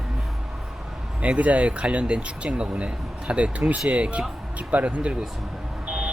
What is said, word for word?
에그자일 관련된 축제인가 보네. 다들 동시에 깃, 깃발을 흔들고 있습니다.